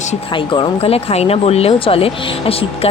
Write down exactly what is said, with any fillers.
বেশি খাই, গরমকালে খাই না বললেও চলে, আর শীতকালে